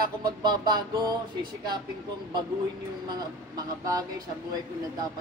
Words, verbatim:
ako magbabago, sisikapin kong baguhin yung mga mga bagay sa buhay ko na dapat